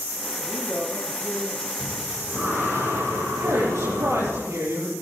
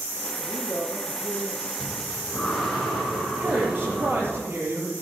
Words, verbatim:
Very surprised to hear you